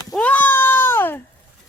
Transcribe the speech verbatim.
우와!